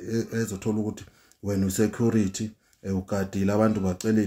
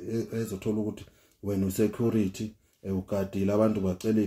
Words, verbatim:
ezothola ukuthi wena u security ugadile abantu bacela